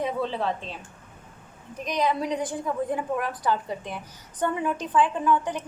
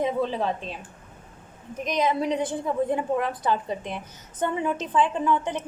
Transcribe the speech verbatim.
है वो लगाते हैं, ठीक है। या इम्यूनाइजेशन का वो जो है ना प्रोग्राम स्टार्ट करते हैं। सो हमें नोटिफाई करना होता है, लेकिन